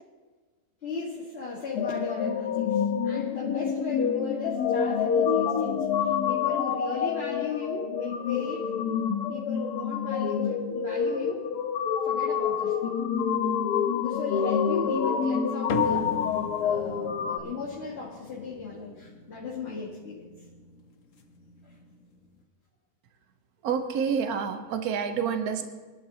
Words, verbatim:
Please uh, safeguard your energies. And the best way to do it is charge energy exchange. People who really value you will wait. People who don't value it, value you, forget about those people. This will help you even cleanse out the uh, uh, emotional toxicity in your life. That is my experience. Okay, uh, okay, I do understand.